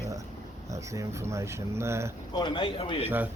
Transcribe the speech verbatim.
Uh, that's the information there. Morning, mate. How are you? So,